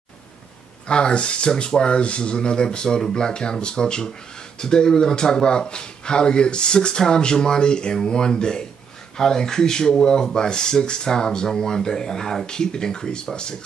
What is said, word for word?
Hi, it's Tim Squires. This is another episode of Black Cannabis Culture. Today we're going to talk about how to get six times your money in one day. How to increase your wealth by six times in one day and how to keep it increased by six